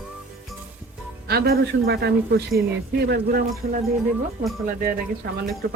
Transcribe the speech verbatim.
আদা রসুন বাটা আমি কষিয়ে নিয়েছি, এবার গুঁড়া মশলা দিয়ে দেবো। মশলা দেওয়ার আগে সামান্য একটু